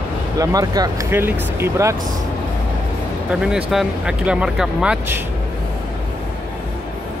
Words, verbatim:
la marca Helix y Brax. También están aquí la marca Match.